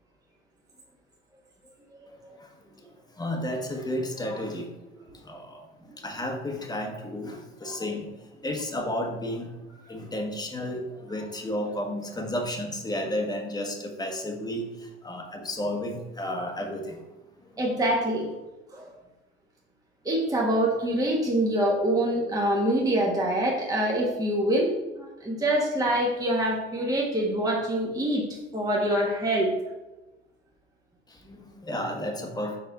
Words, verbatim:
Oh, that's a great strategy. Uh, I have been trying to do the same. It's about being intentional with your com- consumptions rather than just passively uh, absorbing uh, everything. It's about curating your own uh, media diet, uh, if you will, just like you have curated what you eat for your health. Yeah, that's a perfect